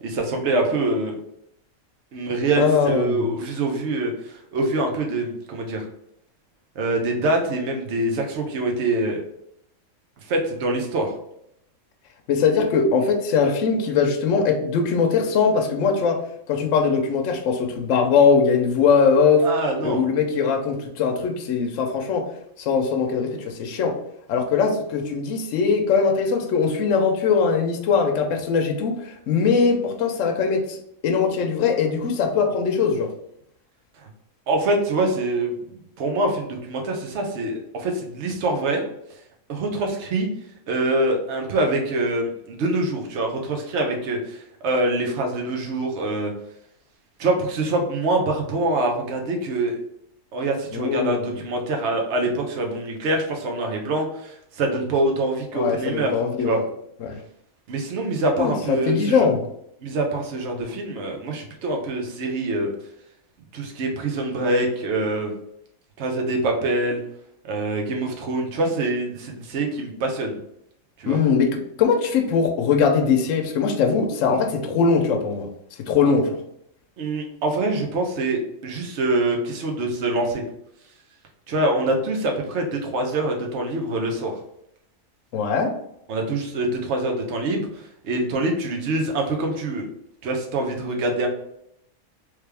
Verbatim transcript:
Et ça semblait un peu euh, réaliste euh, Ah, au vu, au vu, euh, au vu un peu de, comment dire, euh, des dates et même des actions qui ont été euh, faites dans l'histoire. mais c'est-à-dire que en fait, c'est un film qui va justement être documentaire sans, parce que moi, tu vois, quand tu me parles de documentaire, je pense au truc barbant où il y a une voix off, Ah euh, où le non. mec il raconte tout un truc, c'est, enfin franchement, sans, sans manquer de respect, tu vois, c'est chiant. Alors que là, ce que tu me dis, c'est quand même intéressant parce qu'on suit une aventure, hein, une histoire avec un personnage et tout, mais pourtant ça va quand même être énormément tiré du vrai et du coup ça peut apprendre des choses, genre. En fait, tu vois, c'est pour moi un film documentaire, c'est ça, c'est en fait c'est de l'histoire vraie, retranscrit euh, un peu avec euh, de nos jours, tu vois, retranscrit avec euh, euh, les phrases de nos jours, euh, tu vois, pour que ce soit moins barbant à regarder que, regarde, si tu regardes un Hmm. documentaire à, à l'époque sur la bombe nucléaire, je pense en noir et blanc, ça donne pas autant envie Ouais, ça donne pas qu'Oppenheimer, envie, tu ouais. vois. Ouais. Mais sinon, mis à part Non, un c'est peu ce genre, intelligent. mis à part ce genre de film, euh, moi je suis plutôt un peu série, euh, tout ce qui est Prison Break, euh, Casa de Papel, euh, Game of Thrones, tu vois, c'est c'est une série qui me passionne, tu vois. Hmm, mais c- comment tu fais pour regarder des séries? Parce que moi, je t'avoue, ça, en fait, c'est trop long, tu vois, pour moi. C'est trop long, genre. Hum, En vrai, je pense que c'est juste euh, question de se lancer. Tu vois, on a tous à peu près deux trois heures de temps libre le soir. Ouais. On a tous deux trois heures de temps libre, et le temps libre, tu l'utilises un peu comme tu veux. Tu vois, si tu as envie de regarder